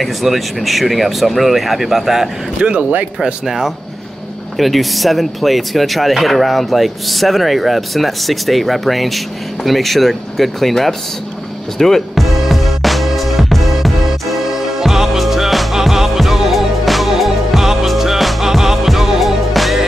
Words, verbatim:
It's literally just been shooting up, so I'm really, really happy about that. Doing the leg press now. Gonna do seven plates. Gonna try to hit around like seven or eight reps in that six to eight rep range. Gonna make sure they're good, clean reps. Let's do it.